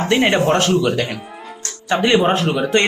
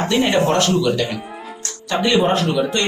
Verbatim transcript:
দিন এটা ভরা শুরু করে, দেখেন চাপ দিলে ভরা শুরু করে। তো